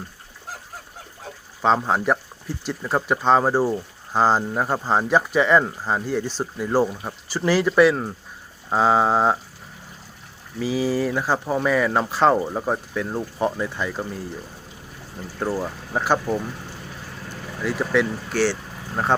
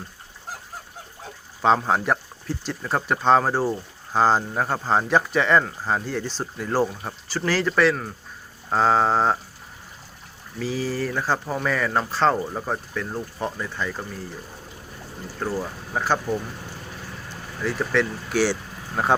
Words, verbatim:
ฟาร์มห่านยักษ์พิจิตรนะครับจะพามาดูห่านนะครับห่านยักษ์แจแอนห่านที่ใหญ่ที่สุดในโลกนะครับชุดนี้จะเป็นมีนะครับพ่อแม่นำเข้าแล้วก็เป็นลูกเพาะในไทยก็มีอยู่หนึ่งตัวนะครับผมอันนี้จะเป็นเกรดนะครับ